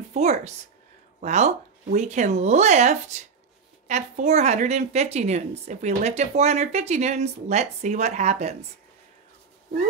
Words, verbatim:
force? Well, we can lift at four hundred fifty newtons. If we lift at four hundred fifty newtons, let's see what happens.